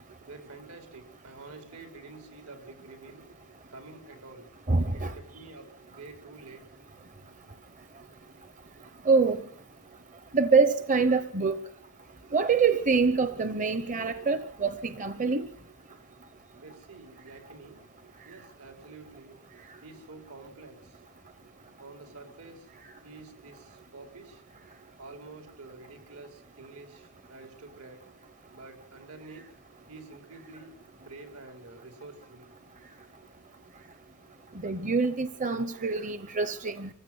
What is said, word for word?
were fantastic. I honestly didn't see the big reveal coming at all. It kept me up way too late. Oh, the best kind of book. What did you think of the main character? Was he compelling? Percy Jackini, yes, absolutely. He's so complex. On the surface, he's this foppish, almost uh, ridiculous English aristocrat, but underneath, he's incredibly brave and uh, resourceful. The duality sounds really interesting.